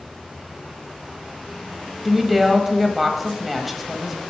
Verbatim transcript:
Jimmy Dale took a box of matches from his